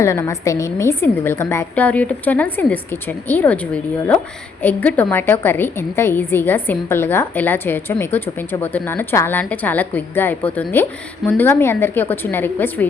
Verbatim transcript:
Hello నమస్తే, నేను మీ Sindhu. Welcome back to our YouTube channel Sindhu's kitchen. ఈరోజు వీడియోలో ఎగ్ టొమాటో కర్రీ ఎంత ఈజీగా సింపుల్గా ఎలా చేయొచ్చో మీకు చూపించబోతున్నాను. చాలా అంటే చాలా క్విక్గా అయిపోతుంది. ముందుగా మీ అందరికీ ఒక చిన్న రిక్వెస్ట్,